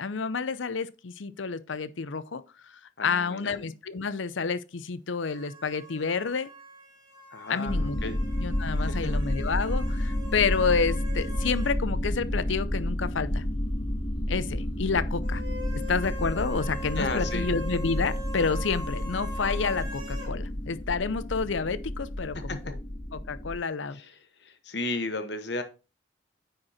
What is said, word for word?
A mi mamá le sale exquisito el espagueti rojo, Ah, a una de mira. mis primas le sale exquisito el espagueti verde, a mí Ah, ninguno, okey. yo nada más ahí lo medio hago, pero, este, siempre como que es el platillo que nunca falta, ese, y la coca, ¿estás de acuerdo? O sea, que no es Ah, platillo, sí. es bebida, pero siempre, no falla la Coca-Cola. Estaremos todos diabéticos, pero con co Coca-Cola al lado. Sí, donde sea.